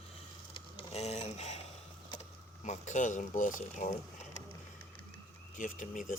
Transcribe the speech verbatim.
And my cousin, bless his heart, gifted me this